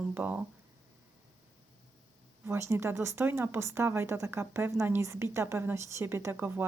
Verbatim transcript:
bo właśnie ta dostojna postawa i ta taka pewna, niezbita pewność siebie, tego